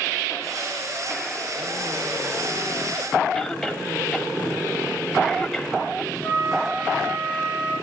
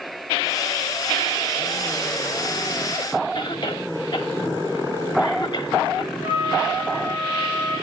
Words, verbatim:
(no speech)